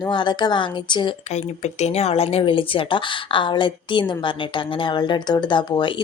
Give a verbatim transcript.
ഉണ്ടായിരുന്നു. അതൊക്കെ വാങ്ങിച്ച് കഴിഞ്ഞപ്പോഴത്തേനും അവൾ എന്നെ വിളിച്ചു കേട്ടോ, അവളെത്തിയെന്നും പറഞ്ഞിട്ട്. അങ്ങനെ അവളുടെ അടുത്തോട്ട് ഇതാ പോയി.